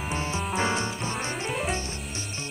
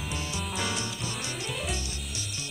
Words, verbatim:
(no speech)